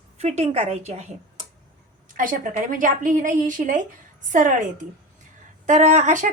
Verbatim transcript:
Fitting करायची आहे अशा प्रकारे, म्हणजे आपली ही ना ही शिलाई सरळ येते. तर अशा